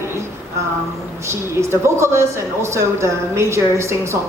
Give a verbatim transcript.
Um, she is the vocalist and also the major sing-song